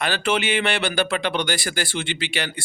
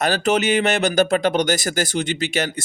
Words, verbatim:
അനറ്റോലിയയുമായി ബന്ധപ്പെട്ട പ്രദേശത്തെ സൂചിപ്പിക്കാൻ